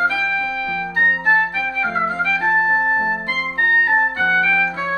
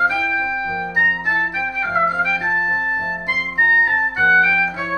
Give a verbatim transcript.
(no speech)